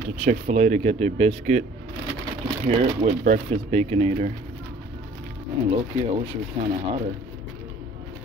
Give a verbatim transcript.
to Chick-fil-A to get their biscuit to pair it with breakfast Baconator. Man, low-key, I wish it was kind of hotter.